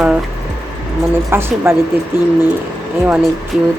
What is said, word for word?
মানে পাশের বাড়িতে তিনি অনেক কিউট।